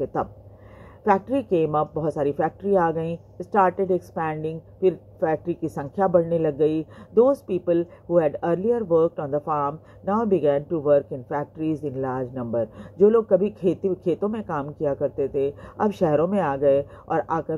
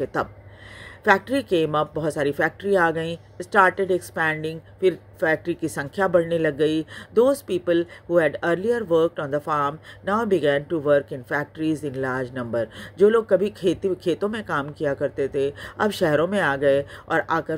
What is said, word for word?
तब factory came up, बहुत सारी फैक्ट्री आ गई, स्टार्टेड एक्सपैंडिंग, फिर फैक्ट्री की संख्या बढ़ने लग गई. Those people who had earlier worked on the farm now began to work in factories in large number. जो लोग कभी खेती खेतों में काम किया करते थे अब शहरों में आ गए और आकर